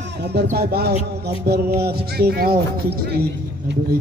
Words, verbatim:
Number five out. Number uh, sixteen out. sixteen. Number eight.